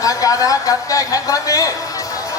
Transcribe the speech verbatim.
ทางการนะการแก้แค้นครั้งนี้